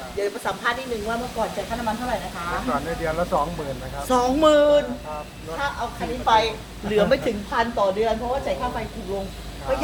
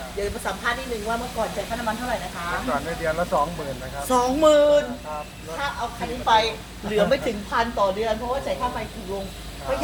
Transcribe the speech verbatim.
เดี๋ยวมาสัมภาษณ์นิดนึงว่าเมื่อก่อนจ่ายค่าน้ำมันเท่าไหร่นะคะเมื่อก่อนในเดือนละสองหมื่นนะครับสองหมื่นถ้าเอาคันนี้ไปเหลือไม่ถึงพันต่อเดือนเพราะว่าจ่ายค่าไฟถูกลง